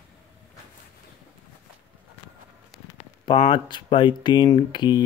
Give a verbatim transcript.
पाँच बाई तीन की